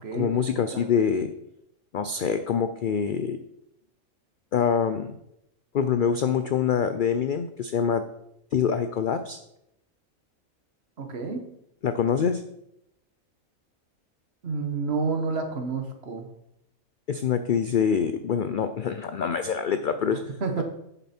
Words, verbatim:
como Okey, música así de, no sé, como que, am, por ejemplo, me gusta mucho una de Eminem que se llama Till I Collapse. okey. ¿La conoces? No, no la conozco. Es una que dice, bueno, no, no, no me sé la letra, pero es